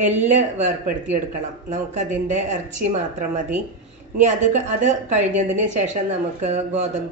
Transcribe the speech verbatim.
എല്ല് വേർപ്പെടുത്തിയെടുക്കണം. നമുക്കതിൻ്റെ ഇറച്ചി മാത്രം മതി. ഇനി അത് അത് കഴിഞ്ഞതിന് ശേഷം നമുക്ക് ഗോതമ്പ്